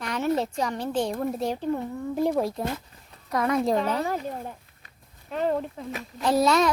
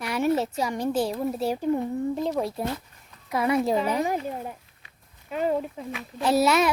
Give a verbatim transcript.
ഞാനും ലച്ചു അമ്മയും ദേവുണ്ട്. ദേവട്ടി മുമ്പിൽ പോയിക്കണേ, കാണാമല്ലോ ഇവിടെ എല്ലാ